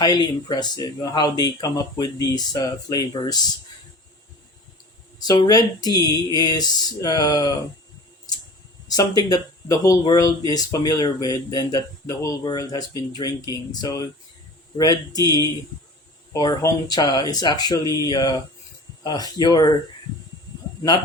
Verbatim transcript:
highly impressive uh, how they come up with these uh, flavors. So red tea is uh, something that the whole world is familiar with and that the whole world has been drinking. So red tea or Hong Cha is actually uh, uh, your not